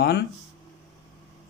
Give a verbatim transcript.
on